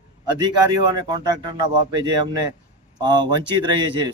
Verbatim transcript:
અધિકારીઓ અને કોન્ટ્રાક્ટરના બાપે જે અમને વંચિત રહીએ છીએ,